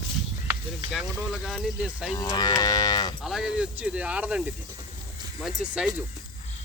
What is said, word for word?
దీనికి గంగడోలు కానీ దీని సైజు కానీ అలాగే ఇది వచ్చి ఇది ఆడదండి, ఇది మంచి సైజు.